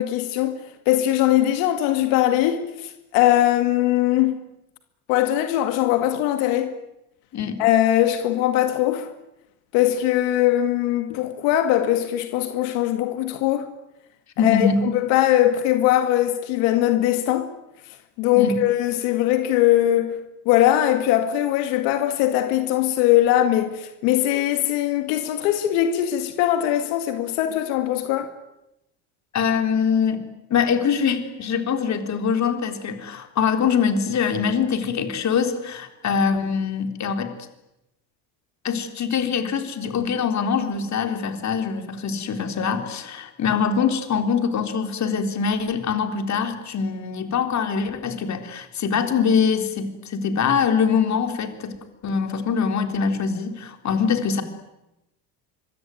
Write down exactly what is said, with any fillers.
question parce que j'en ai déjà entendu parler. Euh, pour être honnête, j'en j'en vois pas trop l'intérêt. Mm. Euh, je comprends pas trop. Parce que euh, pourquoi? Bah parce que je pense qu'on change beaucoup trop euh, et qu'on peut pas euh, prévoir euh, ce qui va être notre destin. Donc Mm. euh, c'est vrai que voilà. Et puis après, ouais, je vais pas avoir cette appétence euh, là, mais mais c'est c'est une question très subjective. C'est super intéressant. C'est pour ça, toi, tu en penses quoi? Euh, Bah écoute, je vais, je pense que je vais te rejoindre parce que en fin de compte, je me dis, euh, imagine t'écris quelque chose euh, et en fait, tu tu t'écris quelque chose, tu dis ok, dans un an, je veux ça, je veux faire ça, je veux faire ceci, je veux faire cela. Mais en fin de compte, tu te rends compte que quand tu reçois cet email un an plus tard, tu n'y es pas encore arrivé parce que bah, c'est pas tombé, c'est- c'était pas le moment en fait. Peut-être que, euh, en fin de compte, le moment était mal choisi. En fin de compte, est-ce que ça